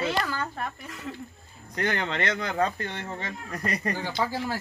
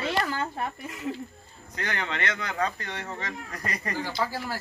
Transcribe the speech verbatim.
María más rápido. Sí, doña María es más rápido, dijo que. Doña, ¿para qué no me